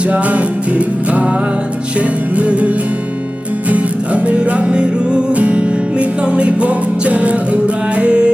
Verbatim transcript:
จากที่ผ่านเช็ดมือถ้าไม่รักไม่รู้ไม่ต้องได้พบเจออะไร